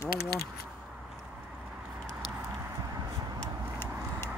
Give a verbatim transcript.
Wrong one.